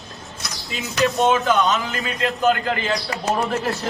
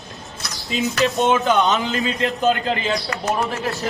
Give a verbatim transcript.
তিনটে পরোটা আনলিমিটেড তরকারি, একটা বড় দেখে